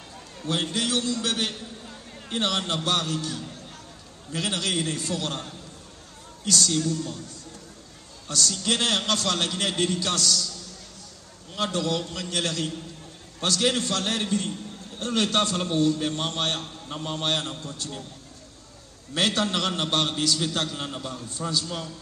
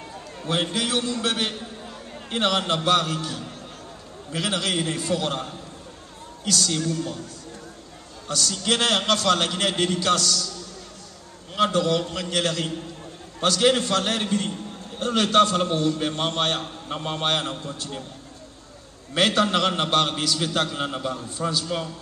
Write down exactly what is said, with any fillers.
wende yo mun bebe ina ganna bariki merena reine fogora isse mumma asigena ya ngafa la gine dédicace nga dogo nganyelehi parce que ni falaire biri le ta fala bo be mama ya na mama ya na continue mais tan na ganna bar di spectacle na bar franchement